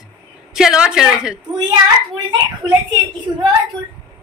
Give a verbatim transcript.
चलो चलो चलो তুই আর তুই যে খুলেছিস শুনো